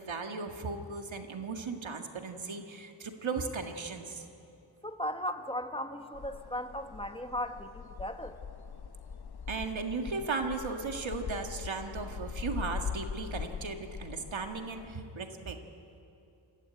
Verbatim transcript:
value of focus and emotion transparency through close connections. So perhaps joint families show the strength of many hearts beating together. And nuclear families also show the strength of a few hearts deeply connected with understanding and respect.